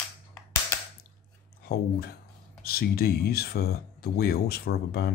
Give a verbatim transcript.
hold C Ds for the wheels for rubber band